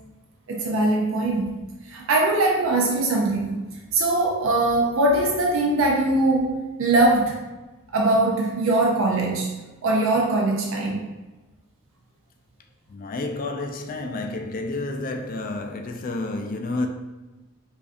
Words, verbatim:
It's a valid point. I would like to ask you something. So, uh, what is the thing that you loved about your college or your college time? My college time, I can tell you, is that uh, it is a universe